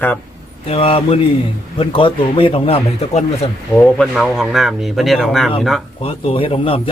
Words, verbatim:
ครับแต่ว่ามื้อนี้เพิ่นขอตัวมาเฮ็ดห้องน้ำให้ตะก้อนว่าซั่นโอ้เพิ่นเมาห้องน้ำนี่เพิ่นเฮ็ดห้องน้ำนี่เนาะขอตัวเฮ็ดห้องน้ำ